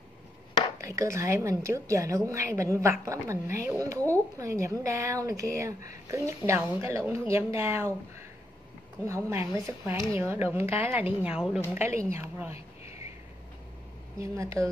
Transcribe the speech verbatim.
Tại cơ thể mình trước giờ nó cũng hay bệnh vặt lắm, mình hay uống thuốc giảm đau này kia, cứ nhức đầu cái là uống thuốc giảm đau, cũng không màng với sức khỏe nhiều, đụng cái là đi nhậu, đụng cái đi nhậu rồi. Nhưng mà từ